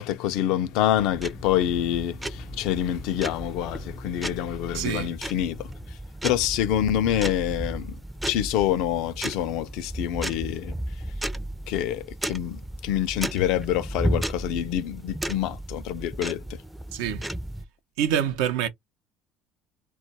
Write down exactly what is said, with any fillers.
è così lontana che poi ce ne dimentichiamo quasi e quindi crediamo di poter Sì. vivere all'infinito. Però secondo me ci sono, ci sono molti stimoli che, che- che mi incentiverebbero a fare qualcosa di, di- di più matto, tra virgolette. Sì. Idem per me.